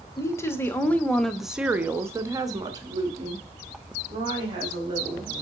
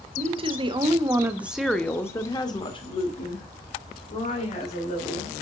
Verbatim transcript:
wheat is the only one of the cereals that has much gluten. Rye has a little.